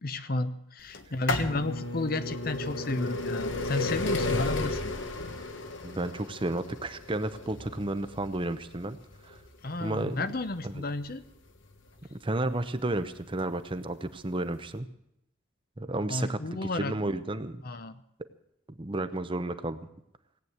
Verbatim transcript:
üç puan. Ya bir şey ben bu futbolu gerçekten çok seviyorum ya. Sen seviyor musun? Bana nasıl? Ben çok severim. Hatta küçükken de futbol takımlarında falan da oynamıştım ben. Aa, Ama nerede oynamıştın daha önce? Fenerbahçe'de oynamıştım. Fenerbahçe'nin altyapısında oynamıştım. Ama bir sakatlık Aktif geçirdim, olarak o yüzden aa, bırakmak zorunda kaldım.